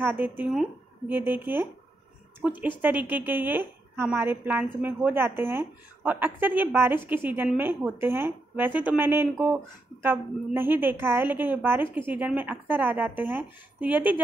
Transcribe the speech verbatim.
दिखा देती हूँ। ये देखिए कुछ इस तरीके के ये हमारे प्लांट्स में हो जाते हैं और अक्सर ये बारिश के सीज़न में होते हैं। वैसे तो मैंने इनको कब नहीं देखा है, लेकिन ये बारिश के सीज़न में अक्सर आ जाते हैं। तो यदि